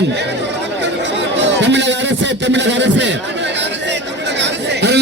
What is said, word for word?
தமிழக அரசு தமிழக அரசு